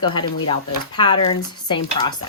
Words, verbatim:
Go ahead and weed out those patterns. Same process.